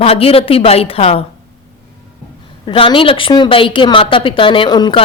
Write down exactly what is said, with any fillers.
Bhagirathi by था। रानी लक्ष्मीबाई के माता पिता ने उनका